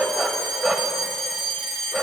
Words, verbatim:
(no speech)